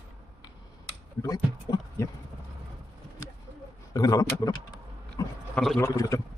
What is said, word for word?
Yep.